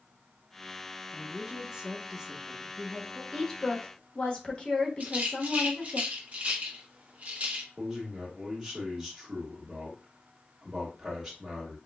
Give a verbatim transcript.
Each book was procured because someone of the family. Supposing that what you say is true about about past matter,